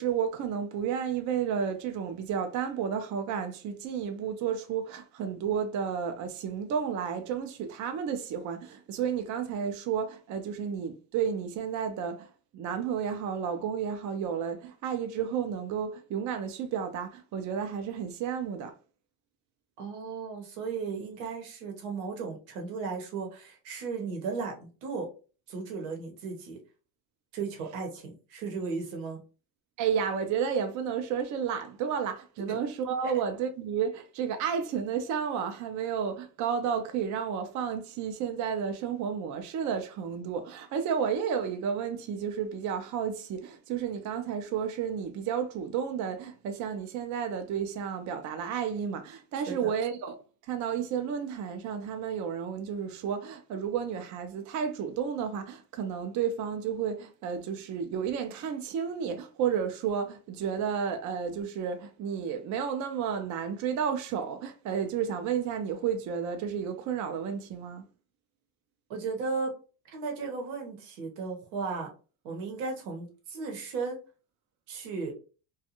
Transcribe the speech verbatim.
是我可能不愿意为了这种比较单薄的好感去进一步做出很多的呃行动来争取他们的喜欢。所以你刚才说呃就是你对你现在的男朋友也好老公也好有了爱意之后能够勇敢的去表达，我觉得还是很羡慕的。哦，所以应该是从某种程度来说，是你的懒惰阻止了你自己追求爱情，是这个意思吗？哎呀，我觉得也不能说是懒惰啦，只能说我对于这个爱情的向往还没有高到可以让我放弃现在的生活模式的程度。而且我也有一个问题，就是比较好奇，就是你刚才说是你比较主动的向你现在的对象表达了爱意嘛，但是我是的，也有看到一些论坛上，他们有人就是说，呃，如果女孩子太主动的话，可能对方就会呃，就是有一点看轻你，或者说觉得呃，就是你没有那么难追到手，呃，就是想问一下，你会觉得这是一个困扰的问题吗？我觉得看待这个问题的话，我们应该从自身去